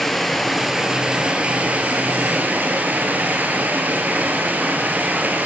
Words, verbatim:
(no speech)